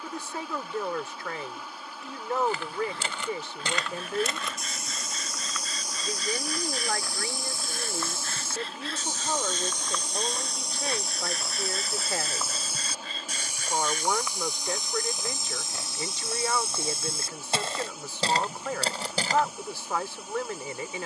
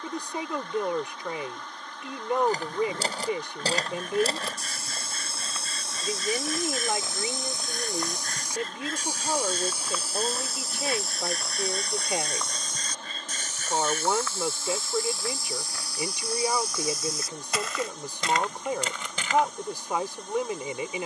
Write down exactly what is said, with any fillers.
to the sago dealer's trade. Do you know the rich fish in wet bamboo? The yin yi like greenness in the leaves, that beautiful color which can only be changed by clear decay. Far one's most desperate adventure into reality had been the consumption of a small claret, caught with a slice of lemon in it in